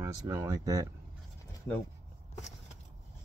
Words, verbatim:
Doesn't smell like that. Nope.